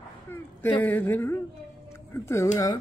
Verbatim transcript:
ਤੇ ਫਿਰ ਤੇ